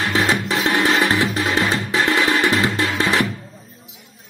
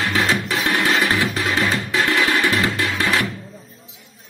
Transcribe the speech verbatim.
(no speech)